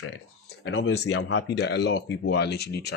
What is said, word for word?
right? And obviously, I'm happy that a lot of people are literally trying